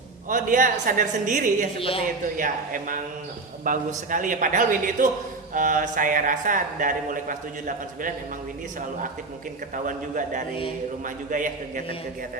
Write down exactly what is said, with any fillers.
Oh, dia sadar sendiri ya seperti yeah. itu ya, emang bagus sekali ya. Padahal Windy itu uh, saya rasa dari mulai kelas tujuh, delapan, sembilan emang Windy selalu aktif, mungkin ketahuan juga dari yeah. rumah juga ya kegiatan-kegiatan.